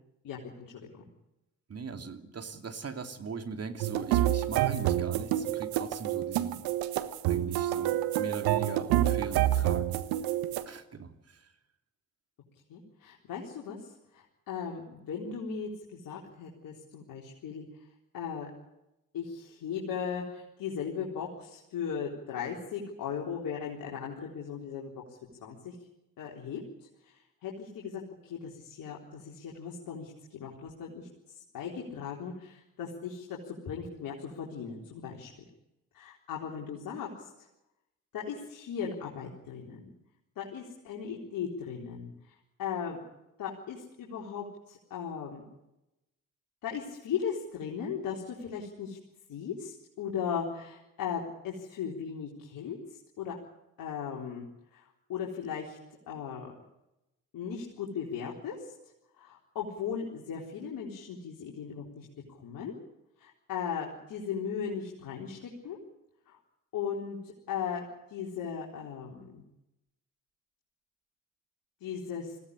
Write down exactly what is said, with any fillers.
Ja, Entschuldigung. Ne, also das das ist halt das, wo ich mir denke, so, ich ich mache eigentlich gar nichts und kriege trotzdem so diesen eigentlich so mehr oder weniger unfairen Betrag. Genau. Okay. Weißt du was? Ähm, wenn du mir jetzt gesagt hättest, zum Beispiel, äh, ich hebe dieselbe Box für dreißig Euro, während eine andere Person dieselbe Box für zwanzig, äh, hebt, hätte ich dir gesagt: „Okay, das ist ja das ist ja du hast da nichts gemacht. Du hast da nichts beigetragen, das dich dazu bringt, mehr zu verdienen“, zum Beispiel. Aber wenn du sagst: „Da ist Hirnarbeit drinnen, da ist eine Idee drinnen, äh, da ist überhaupt, ähm da ist vieles drinnen, das du vielleicht nicht siehst oder, äh, es für wenig hältst oder, ähm oder vielleicht, äh, nicht gut bewertest, obwohl sehr viele Menschen diese Ideen überhaupt nicht bekommen, äh, diese Mühe nicht reinstecken und, äh, diese, ähm dieses